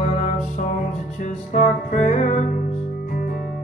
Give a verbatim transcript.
Our songs are just like prayers.